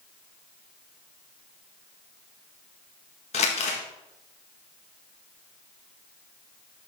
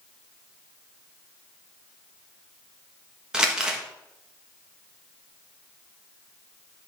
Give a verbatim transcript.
(no speech)